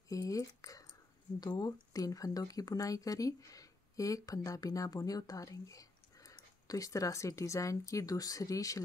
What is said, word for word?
एक दो तीन फंदों की बुनाई करी, एक फंदा बिना बुने उतारेंगे। तो इस तरह से डिज़ाइन की दूसरी